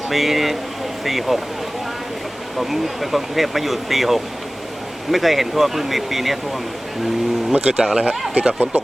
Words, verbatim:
ปีสี่หกผมเป็นคนกรุงเทพมาอยู่สี่หกไม่เคยเห็นท่วมเพิ่งมีปีนี้ท่วมมันเกิดจากอะไรฮะเกิดจากฝนตก